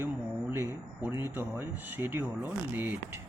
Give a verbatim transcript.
মৌলে পরিণত হয় সেটি হলো লেড।